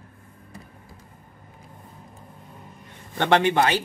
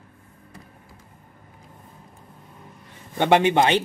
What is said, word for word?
là ba mươi bảy.